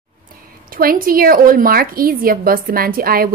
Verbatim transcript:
twenty-year-old Mark Easy of Bustamante, Iowa